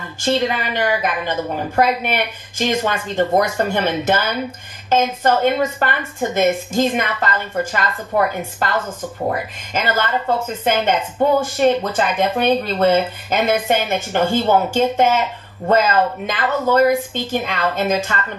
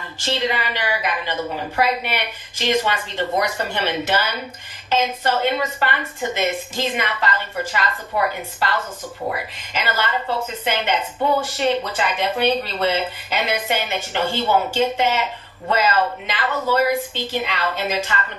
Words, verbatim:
cheated on her, got another woman pregnant. She just wants to be divorced from him and done. And so in response to this, he's now filing for child support and spousal support. And a lot of folks are saying that's bullshit, which I definitely agree with. And they're saying that, you know, he won't get that. Well, now a lawyer is speaking out and they're talking about